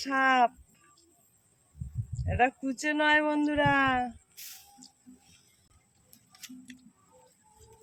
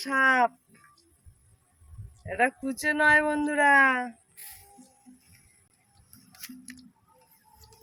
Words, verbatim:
সাপ, এটা কুচে নয় বন্ধুরা।